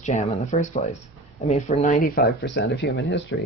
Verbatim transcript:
jam in the first place. I mean, for ninety-five percent of human history,